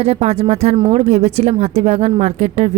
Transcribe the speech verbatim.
পাঁচ মাথার মোড় ভেবেছিলাম হাতিবাগান মার্কেটটার